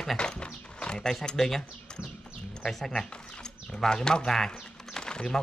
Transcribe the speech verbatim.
này. Đấy, tay sách đây nhá, tay sách này vào cái móc gài, cái móc